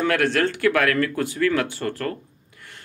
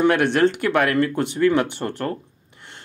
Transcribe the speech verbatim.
समय रिजल्ट के बारे में कुछ भी मत सोचो।